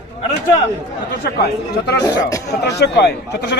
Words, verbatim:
আঠারোশো সতেরোশো কয় সতেরোশো সতেরোশো কয় সতেরোশো